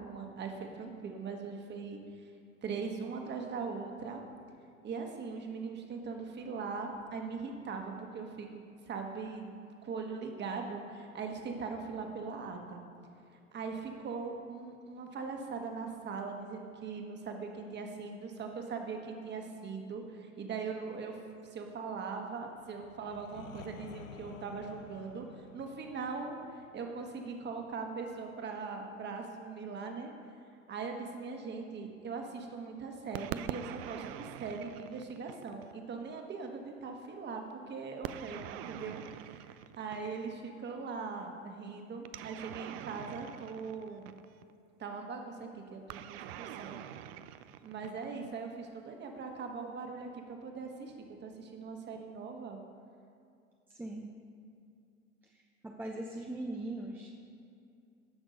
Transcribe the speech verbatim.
Aí foi tranquilo, mas hoje foi três, uma atrás da outra. E assim, os meninos tentando filar, aí me irritava, porque eu fico, sabe, com o olho ligado. Aí eles tentaram filar pela ata. Aí ficou um, uma palhaçada na sala, dizendo que não sabia quem tinha sido, só que eu sabia quem tinha sido. E daí, eu, eu, se eu falava, se eu falava alguma coisa, diziam que eu estava julgando. No final, eu consegui colocar a pessoa para assumir lá, né? Aí eu disse, minha gente, eu assisto muita série e eu só gosto de série de investigação. Então nem adianta tentar filar, porque eu quero, entendeu? Aí eles ficam lá rindo. Aí cheguei em casa, tô... tá uma bagunça aqui que eu tô discussão. Mas é isso, aí eu fiz toda a linha pra acabar o barulho aqui pra poder assistir, que eu tô assistindo uma série nova. Sim. Rapaz, esses meninos...